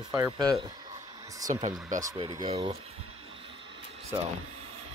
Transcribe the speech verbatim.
Fire pit is sometimes the best way to go. So